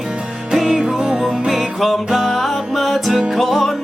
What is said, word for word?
ให้รู้ว่ามีความรักมาจากคน